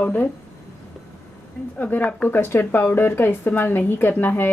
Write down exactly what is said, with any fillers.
Powder. अगर आपको custard powder का इस्तेमाल नहीं करना है